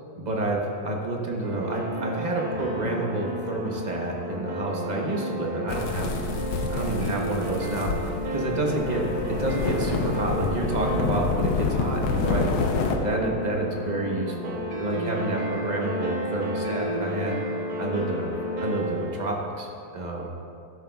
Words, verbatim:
but I've I've looked into them. I've I've had a programmable thermostat in the house that I used to live in. I don't have I don't even have one of those now because it doesn't get it doesn't get super hot. Like you're talking about when it gets hot, right? Then then it's very useful. Like having that programmable thermostat that I had. I lived in I lived in the tropics. Um,